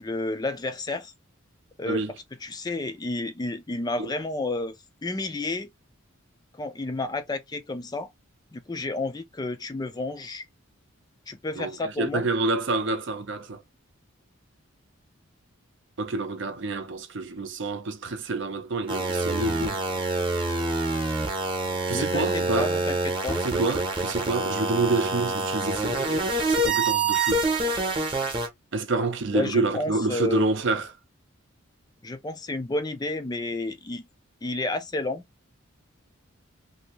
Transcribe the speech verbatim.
le l'adversaire, heu, Oui. parce que tu sais, il il il m'a vraiment, heu, humilié quand il m'a attaqué comme ça. Du coup, j'ai envie que tu me venges. Tu peux faire Non, ça pour t'inquiète, moi? t'inquiète, regarde ça, regarde ça, regarde ça. Ok, ne regarde rien parce que je me sens un peu stressé là maintenant, il est un peu sombre. Tu sais quoi? T'inquiète pas, Bah, t'inquiète pas. tu sais quoi? Tu sais quoi? Je vais demander à Phoenix d'utiliser ses, ses compétences de feu. Espérons qu'il les Ouais, je brûle avec le, pense, le feu de heu, l'enfer. je pense que c'est une bonne idée, mais il il est assez lent.